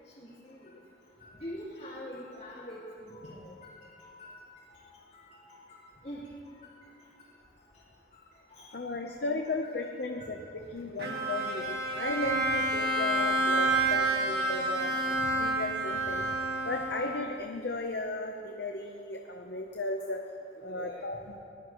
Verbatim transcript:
Cities. Do you have any favorite food job? Mm. Uh, historical treatment is a tricky one for me. I learned to take a lot of uh, serious something, but I did enjoy uh, Hilary uh, Mantel's uh,